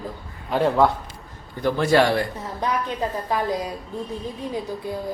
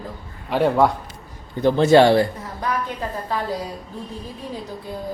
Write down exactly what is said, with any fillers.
અરે વાહ, એ તો મજા આવે. હા, બા કહેતા હતા કાલે દૂધી લીધી ને તો કે હવે